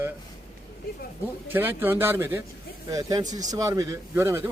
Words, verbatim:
Bu çelenk göndermedi. E, temsilcisi var mıydı? Göremedim.